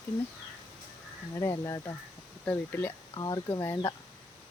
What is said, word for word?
പിന്നെ ഞങ്ങളുടെ അല്ല കേട്ടോ, അപ്പുറത്തെ വീട്ടിൽ ആർക്കും വേണ്ട.